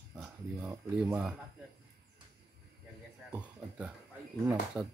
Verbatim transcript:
Nah, lima, lima. Oh, ada enam satu.